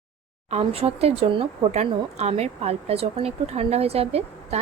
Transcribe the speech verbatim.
আমসত্ত্বের জন্য ফোটানো আমের পাল্পটা যখন একটু ঠান্ডা হয়ে যাবে